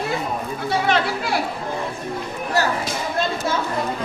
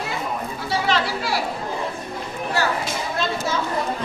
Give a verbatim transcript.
Kita berani nih. Ya, berani kah?